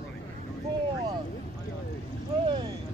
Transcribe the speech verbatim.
Four, three,